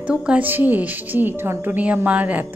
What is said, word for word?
এত কাছে এসছি, ঠনটনিয়া মার এত